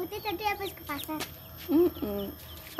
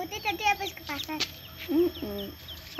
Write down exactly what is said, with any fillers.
Putih tadi habis ke pasar. Mm -mm.